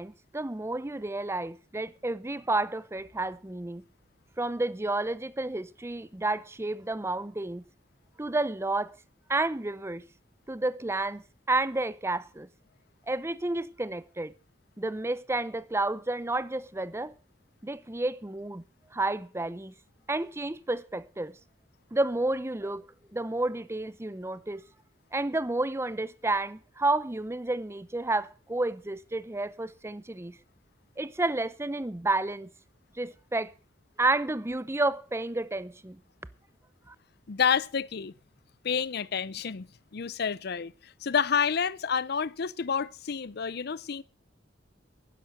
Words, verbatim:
the more you realize that every part of it has meaning, from the geological history that shaped the mountains, to the lots and rivers, to the clans and their castles. Everything is connected. The mist and the clouds are not just weather, they create mood, hide valleys, and change perspectives. The more you look, the more details you notice, and the more you understand how humans and nature have coexisted here for centuries. It's a lesson in balance, respect, and the beauty of paying attention. That's the key. Paying attention. You said right. So the highlands are not just about see, uh, you know, seeing